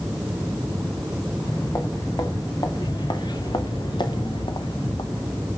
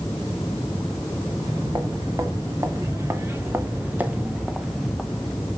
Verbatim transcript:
(no speech)